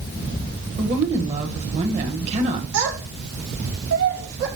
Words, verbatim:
A woman in love with one man cannot. Uh, but, but